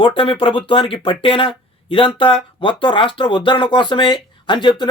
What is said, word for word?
కూటమి ప్రభుత్వానికి పట్టేనా ఇదంతా మొత్తం రాష్ట్ర ఉద్ధరణ కోసమే అని చెప్తున్నారు.